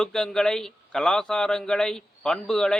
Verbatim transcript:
ஒழுக்கங்களை, கலாச்சாரங்களை, பண்புகளை